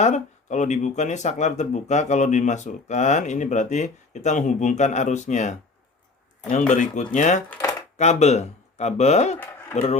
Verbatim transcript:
kalau dibuka ini saklar terbuka, kalau dimasukkan ini berarti kita menghubungkan arusnya. Yang berikutnya kabel. Kabel ber